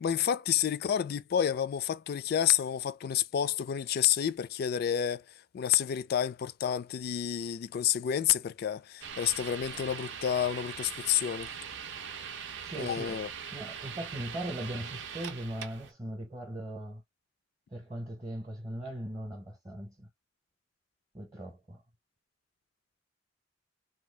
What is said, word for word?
Ma infatti, se ricordi, poi avevamo fatto richiesta, avevamo fatto un esposto con il C S I per chiedere una severità importante di, di conseguenze perché era stata veramente una brutta, una brutta situazione. Sì, sì, Eh, no, infatti mi pare l'abbiano sospeso, ma adesso non ricordo per quanto tempo, secondo me non abbastanza, purtroppo.